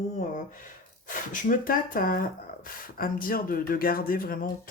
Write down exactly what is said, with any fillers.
Euh, je me tâte à, à me dire de, de garder vraiment